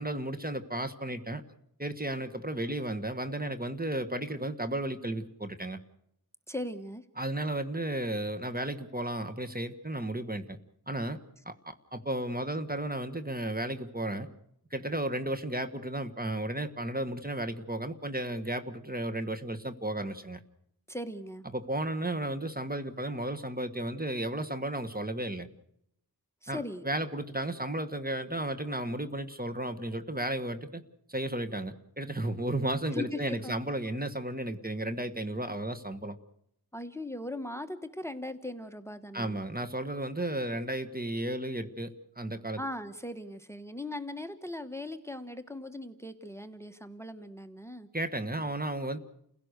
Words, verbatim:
பன்னிரண்டாவது முடிச்சு அந்த பாஸ் பண்ணிட்டேன். தேர்ச்சி ஆனதுக்கப்புறம் வெளிய வந்தேன். வந்தோனே எனக்கு வந்து படிக்கிறதுக்கு வந்து தபால் வழி கல்விக்கு போட்டுட்டேங்க. சரிங்க. அதனால வந்து நான் வேலைக்கு போலாம் அப்படின்னு சொல்லிட்டு நான் முடிவு பண்ணிட்டேன். ஆனா, அ அ அப்போ முதல் தடவ நான் வந்து அ வேலைக்கு போறேன். கிட்டத்தட்ட ஒரு ரெண்டு வருஷம் கேப் விட்டு தான் ப உடனே பன்னிரண்டாவது முடிச்சோனே வேலைக்கு போகாம கொஞ்சம் கேப் விட்டுட்டு ஒரு ரெண்டு வருஷம் கழிச்சு தான் போக ஆரம்பிச்சேங்க. சரிங்க. அப்போ போனோனே நான் வந்து சம்பாதிக்க பார்த்தா முதல் சம்பாத்தியம் வந்து எவ்வளோ சம்பளம்னு அவங்க சொல்லவே இல்ல. அ சரி. வேலை குடுத்துட்டாங்க. சம்பளத்த கேட்டா பாட்டுக்கு நான் முடிவு பண்ணிட்டு சொல்றோம் அப்படின்னு சொல்லிட்டு வேலைய பாட்டுக்கு செய்ய சொல்லிட்டாங்க. கிட்டத்தட்ட ஒரு மாசம் கழிச்சு தான் எனக்கு சம்பளம் என்ன சம்பளம்னு எனக்கு தெரியுங்க. ரூ. இரண்டாயிரத்து ஐநூறு அவ்வளோதான் சம்பளம். ஐய்யய்யோ! ஒரு மாதத்துக்கு ரூ. இரண்டாயிரத்து ஐநூறு தானா? ஆமாங்க. நான் சொல்றது வந்து இரண்டாயிரத்து ஏழு, எட்டு அந்த ஆ காலத்து சரிங்க, சரிங்க. நீங்க அந்த நேரத்துல வேலைக்கு அவங்க எடுக்கும்போது நீங்க கேட்கலையா? என்னுடைய சம்பளம் என்னன்னு? கேட்டேங்க. ஆனா அவங்க வந்து